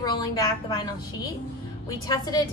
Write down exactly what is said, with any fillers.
rolling back the vinyl sheet. We tested it